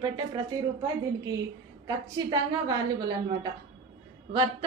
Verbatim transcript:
పెట్టే ప్రతి రూపాయి దీనికి ఖచ్చితంగా వాల్యుబుల్ అన్నమాట, వర్త్